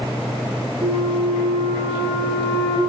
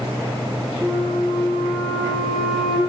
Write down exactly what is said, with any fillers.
(no speech)